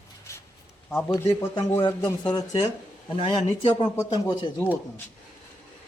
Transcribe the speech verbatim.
આ બધી પતંગો એકદમ સરસ છે અને અહીંયા નીચે પણ પતંગો છે, જુઓ તમે,